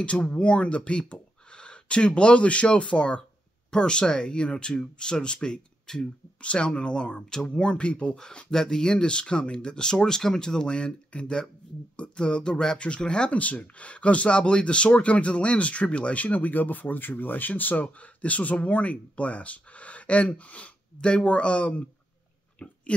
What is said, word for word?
to warn the people, to blow the shofar per se, you know, to, so to speak, to sound an alarm, to warn people that the end is coming, that the sword is coming to the land, and that the, the rapture is going to happen soon. Because I believe the sword coming to the land is tribulation, and we go before the tribulation. So this was a warning blast. And they were, um,